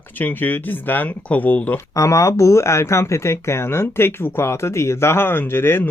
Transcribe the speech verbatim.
Çünkü diziden kovuldu. Ama bu Erkan Petekkaya'nın tek vukuatı değil. Daha önce de